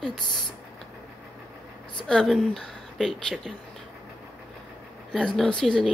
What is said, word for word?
It's, it's oven baked chicken. It has no seasoning.